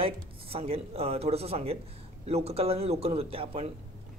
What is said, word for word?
एक सांगेन थोडंसं सांगेन लोककला आणि लोकनृत्य आपण